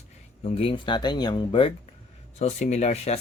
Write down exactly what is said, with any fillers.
yung games natin, yung bird. So, similar siya